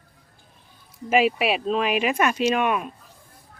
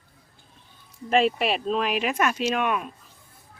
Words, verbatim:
ได้แปดหน่วยเด้อจ้ะพี่น้อง